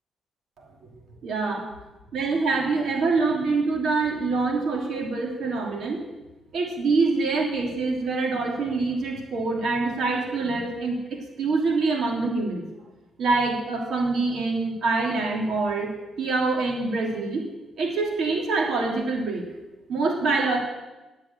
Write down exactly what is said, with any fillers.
Yeah. Well, have you ever looked into the non-sociable phenomenon? It's these rare cases where a dolphin leaves its port and decides to live in exclusively among the humans, like a fungi in Ireland or Tiao in Brazil. It's a strange psychological break. Most biologists